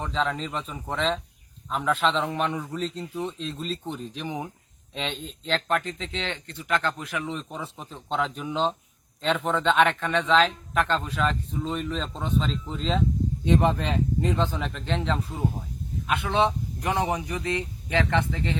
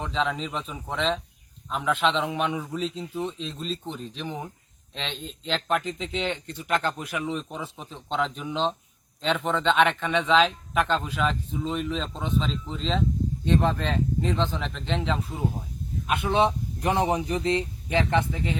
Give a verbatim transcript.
যারা নির্বাচন করে আমরা সাধারণ মানুষগুলি কিন্তু এইগুলি করি। যেমন এক পার্টি থেকে কিছু টাকা পয়সা লই খরচ করার জন্য, এরপরে আরেকখানে যায় টাকা পয়সা কিছু লই লইয়া খরচবারি করিয়া এভাবে নির্বাচন একটা গ্যাঞ্জাম শুরু হয়। আসলে জনগণ যদি এর কাছ থেকে